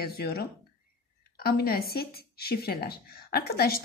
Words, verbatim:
yazıyorum. Amino asit şifreler. Arkadaşlar